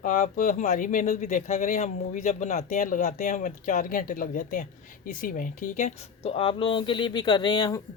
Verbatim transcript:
आप हमारी मेहनत भी देखा करें। हम मूवी जब बनाते हैं लगाते हैं हमें चार घंटे लग जाते हैं इसी में, ठीक है। तो आप लोगों के लिए भी कर रहे हैं